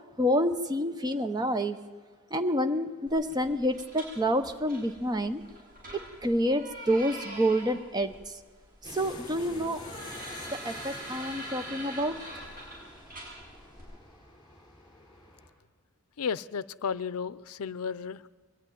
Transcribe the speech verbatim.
whole scene feel alive. And when the sun hits the clouds from behind, it creates those golden edges. So, do you know the effect I am talking about? Yes, that's called, you know, silver